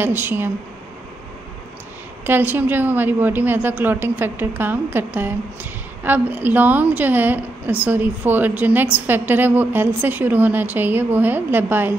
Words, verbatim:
Calcium calcium जो है हमारी बॉडी में एज अ क्लॉटिंग फैक्टर काम करता है। अब लॉन्ग जो है सॉरी फोर जो नेक्स्ट फैक्टर है वो एल से शुरू होना चाहिए, वो है लेबाइल।